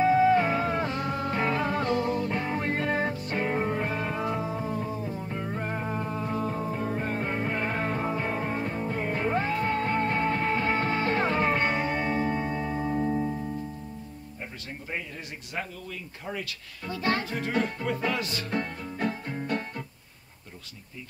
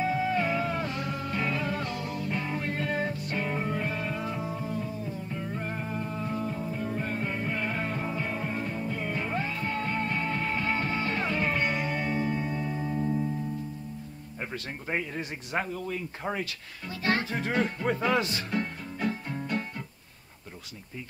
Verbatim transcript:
Every single day, it is exactly what we encourage you to do with us. Little sneak peek.